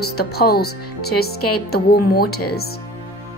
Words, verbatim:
the poles to escape the warm waters.